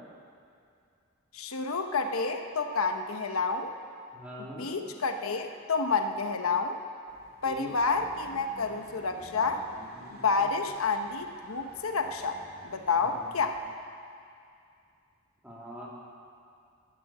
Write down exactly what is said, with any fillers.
शुरू कटे तो कान कहलाऊं, बीच कटे तो मन कहलाऊं, परिवार की मैं करूं सुरक्षा, बारिश आंधी धूप से रक्षा। बताओ क्या?